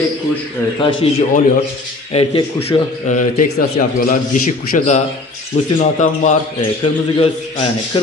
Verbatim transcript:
Erkek kuş e, taşıyıcı oluyor. Erkek kuşu e, Teksas yapıyorlar. Dişi kuşa da lutinatan var. E, kırmızı göz yani kır